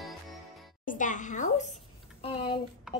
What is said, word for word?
Is that house, and